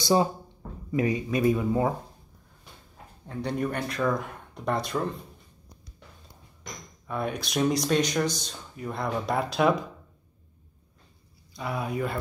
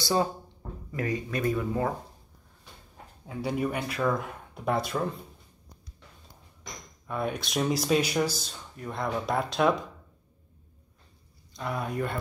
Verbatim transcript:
so, maybe maybe even more. And then you enter the bathroom. Uh, extremely spacious. You have a bathtub. Uh, you have